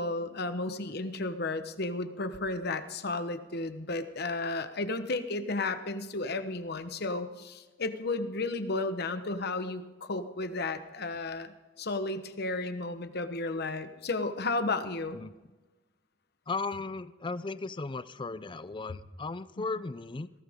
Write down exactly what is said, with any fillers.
uh, mostly introverts, they would prefer that solitude, but uh, I don't think it happens to everyone. So it would really boil down to how you cope with that uh, solitary moment of your life. So, how about you? Mhm. Um, uh, thank you so much for that one. Um, for me.